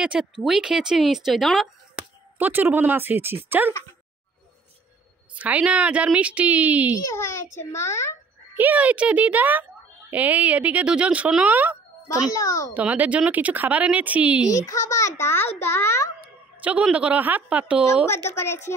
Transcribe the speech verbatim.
খেয়েছে, তুই খেয়েছিস নিশ্চয়ই। দাঁড়া, প্রচুর বদমাস হয়েছিস। চল সাইনা, যার মিষ্টি। কি হয়েছে মা? কি হয়েছে দিদা? এই এদিকে দুজন শোনো, তোমাদের জন্য কিছু খাবার এনেছি। কি খাবার? দাও দাও। চোখ বন্ধ করো, হাত পাতো।